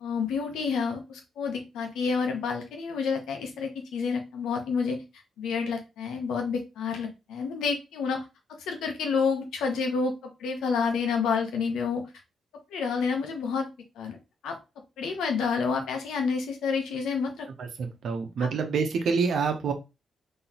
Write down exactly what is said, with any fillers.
Beauty है उसको दिखाती है। और बालकनी में मुझे लगता है इस तरह की चीज़ें रखना बहुत ही मुझे वियर्ड लगता है, बहुत बेकार लगता है। मैं देखती हूँ ना, अक्सर करके लोग छज्जे पे वो कपड़े फैला देना, बालकनी पे वो कपड़े डाल देना, मुझे बहुत बेकार लगता है। आप कपड़े मत डालो, आप ऐसी अननेसेसरी चीज़ें मत रखो। कर सकता हूँ। आप मतलब बेसिकली आप